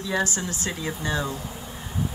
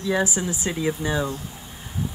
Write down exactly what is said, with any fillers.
Yes in the city of No.